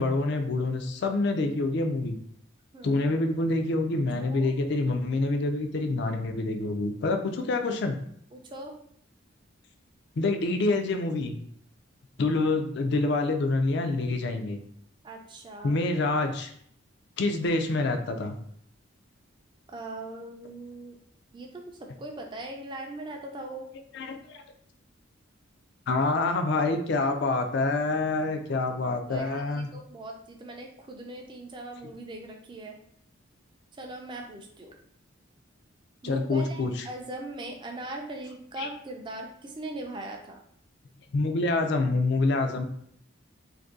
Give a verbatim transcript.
बड़ों ने बूढ़ों ने सबने देखी होगी ये मूवी। तूने भी बिल्कुल देखी होगी, मैंने भी देखी है, तेरी मम्मी ने भी देखी होगी, तेरी नानी ने भी देखी होगी। पता पूछू क्या क्वेश्चन? पूछो। देख डीडीएलजे मूवी, दुल दिलवाले दुल्हनिया ले जाएंगे, अच्छा में राज किस देश में रहता था? अम्म, ये तो सबको ही पता है, इंग्लैंड में रहता था वो। हाँ भाई क्या बात है, क्या बात है। भाई ये तो बहुत, ये तो मैंने खुद ने तीन चार बार मूवी देख रखी है। चलो मैं पूछती हूँ। चल पूछ मुगल पूछ। आजम में अनारकली का किरदार किसने निभाया था? मुगले आजम, मुगले आजम।